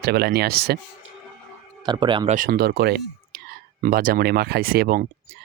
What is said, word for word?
রাত্রেবেলায় নিয়ে আসছে। তারপরে আমরা সুন্দর করে ভাজা মুড়ি মাখাইছি এবং